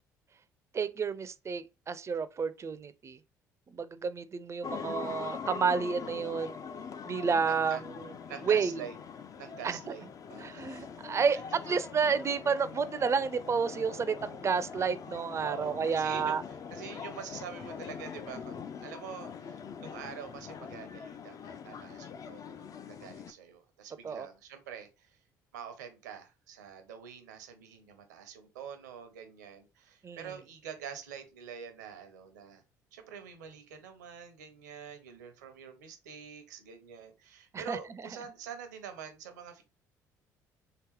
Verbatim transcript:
Take your mistake as your opportunity. Kumbaga gamitin mo yung mga kamalian na yun bilang way. Nang-gaslight, nang-gaslight. Ay, at least na hindi pa na buti na lang hindi pa uso yung salitang gaslight noong araw Oo, kaya kasi yun yung kasi yun yung masasabi mo talaga 'di ba? Alam mo, nung araw kasi magagalitan ka na sumunod na galing sa'yo. Tas Totoo. biglang siyempre ma-o-offend ka sa the way na sabihin niya mataas yung tono, ganyan. Pero Mm. iga-gaslight nila yan na ano, na siyempre may mali ka naman, ganyan, you learn from your mistakes, ganyan. Pero kung sa sana din naman sa mga fi